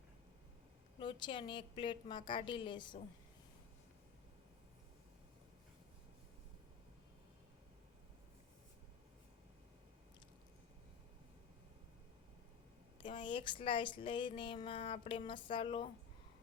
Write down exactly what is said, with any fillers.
લોચિયાને એક પ્લેટમાં કાઢી લેશું. તેમાં એક સ્લાઈસ લઈને એમાં આપણે મસાલો